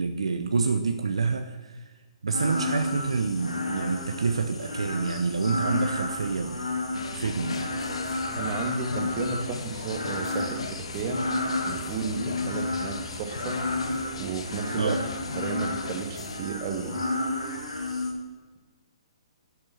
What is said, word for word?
الج الجزر دي كلّها، بس أنا مش عارف ممكن ال يعني التكلفة تبقى كام؟ يعني لو أنت عندك خلفية فيدني. أنا عندي كان في واحد صاحبي هو آآ سافر تركيا، بيقول الأكلات هناك تحفة، وفي نفس الوقت السفرية ما بتكلفش كتير أوي يعني.